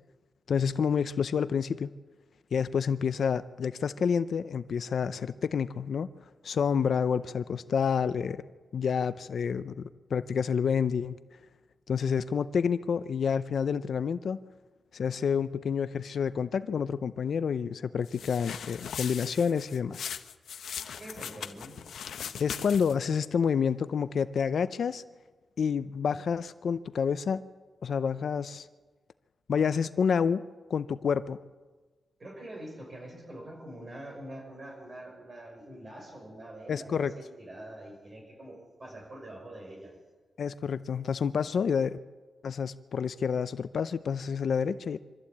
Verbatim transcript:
Entonces es como muy explosivo al principio. Y después empieza, ya que estás caliente, empieza a ser técnico, ¿no? Sombra, golpes al costal, eh, jabs, eh, practicas el bending. Entonces es como técnico y ya al final del entrenamiento se hace un pequeño ejercicio de contacto con otro compañero y se practican eh, combinaciones y demás. Es cuando haces este movimiento como que te agachas y bajas con tu cabeza, o sea, bajas, vaya, haces una U con tu cuerpo. Creo que lo he visto, que a veces colocan como una, una, una, una, una un lazo, una vena. Es correcto. Estirada y tienen que como pasar por debajo de ella. Es correcto. Das un paso y pasas por la izquierda, das otro paso y pasas hacia la derecha y